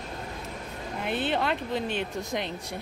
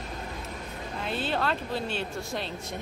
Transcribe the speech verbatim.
Aí, olha que bonito, gente.